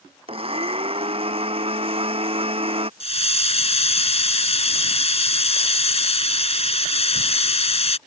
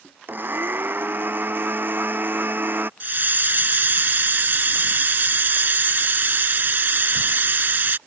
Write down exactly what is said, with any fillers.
(no speech)